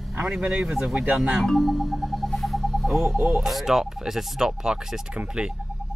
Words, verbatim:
How many manoeuvres have we done now? Oh, oh, uh, stop. It says stop, park assist complete.